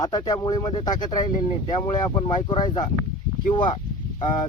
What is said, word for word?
आता त्या मुळीमध्ये ताकद राहिलेली नाही, त्यामुळे आपण मायक्रोरायझा किंवा